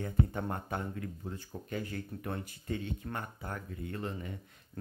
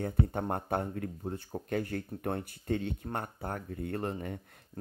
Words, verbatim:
ia tentar matar a Angry Bull de qualquer jeito, então a gente teria que matar a Grilla, né?